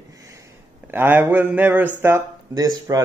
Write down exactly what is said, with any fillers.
I will never stop this project.